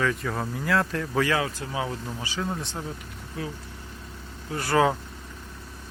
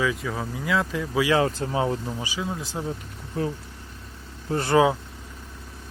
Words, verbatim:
Його міняти, бо я оце мав одну машину для себе тут купив Peugeot.